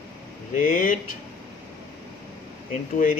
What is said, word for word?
rate into area